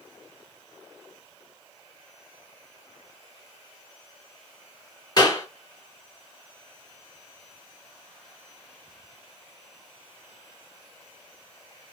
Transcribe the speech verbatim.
(no speech)